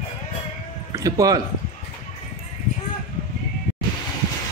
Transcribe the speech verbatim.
Paul.